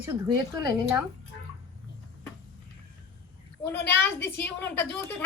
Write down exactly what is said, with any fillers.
কিছু ধুয়ে তুলে নিলাম। উনুনে আঁচ দিছি, উনুনটা জ্বলতে